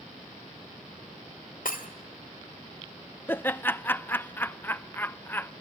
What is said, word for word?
(no speech)